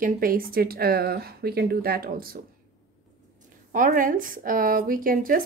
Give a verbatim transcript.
can paste it, uh, we can do that also. Or else uh, we can just